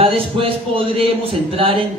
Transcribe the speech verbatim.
Ya después podremos entrar en